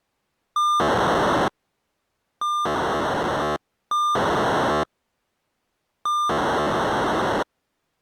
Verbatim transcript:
(no speech)